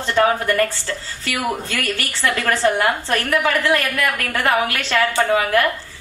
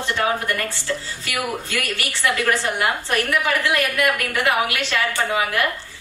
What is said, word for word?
on for the next few weeks அப்படி கூட சொல்லலாம். சோ இந்த படத்துல என்ன அப்படின்றத அவங்களே ஷேர் பண்ணுவாங்க.